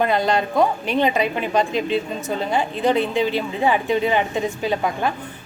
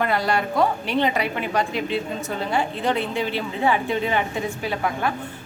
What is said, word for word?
ரொம்ப நல்லாயிருக்கும். நீங்களும் ட்ரை பண்ணி பார்த்துட்டு எப்படி இருக்குன்னு சொல்லுங்கள். இதோட இந்த வீடியோ முடியுது. அடுத்த வீடியோவில் அடுத்த ரெசிபியில் பார்க்கலாம்.